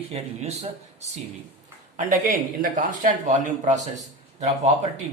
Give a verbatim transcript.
Here you use C V. And again, in the constant volume process, there are property